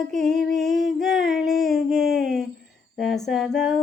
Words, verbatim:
ಕಿವಿಗಳಿಗೆ ರಸದ